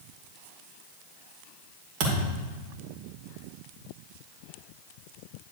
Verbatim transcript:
(no speech)